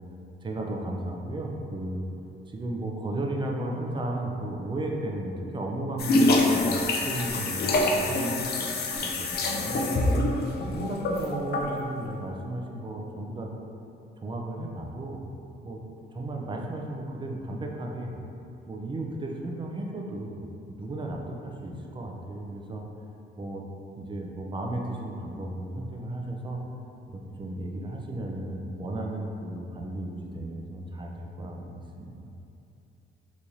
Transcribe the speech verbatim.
제가 더 감사하고요. 그 지금 뭐 거절이란 건 항상 그 오해 때문에 특히 업무 관계에서 이 같은 경우 지금 말씀하신 거 전부 다 종합을 해 봐도 뭐 정말 말씀하신 거 그대로 담백하게 뭐 이유 그대로 설명해 줘도 누구나 납득할 수 있을 것 같아요. 그래서 뭐 이제 뭐 마음에 드시는 방법을 선택을 하셔서 이렇게 좀 얘기를 하시면은 원하는 그 관계 유지되면서 잘 될 거라고 믿습니다.